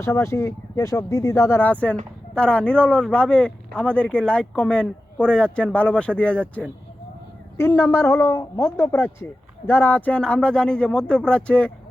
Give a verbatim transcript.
পাশাপাশি যেসব দিদি দাদারা আছেন তারা নিরলসভাবে আমাদেরকে লাইক কমেন্ট করে যাচ্ছেন, ভালোবাসা দিয়ে যাচ্ছেন। তিন নাম্বার হলো মধ্যপ্রাচ্যে যারা আছেন। আমরা জানি যে মধ্যপ্রাচ্যে